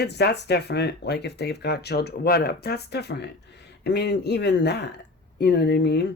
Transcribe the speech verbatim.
That's different. Like if they've got children, whatever, that's different. I mean, even that, you know what I mean?